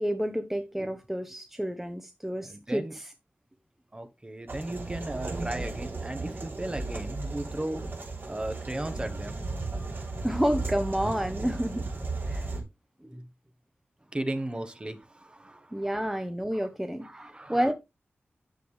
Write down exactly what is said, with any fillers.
able to take care of those childrens, those Then kids. okay, then you can uh, try again, and if you fail again, you throw uh, crayons at them. Oh, come on. Kidding mostly. Yeah, I know you're kidding. Well,